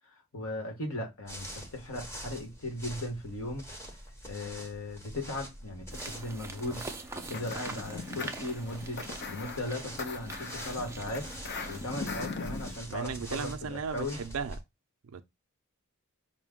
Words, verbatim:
وأكيد لأ، يعني أنت بتحرق حرق كتير جدًا في اليوم، آآ بتتعب، يعني أنت بتبذل مجهود، تفضل قاعد على الكرسي لمدة لمدة لا تقل عن ست، سبع ساعات و8 ساعات كمان عشان مع تعرف إنك بتلعب تضبط مثلًا لعبة الaccount. بتحبها، بت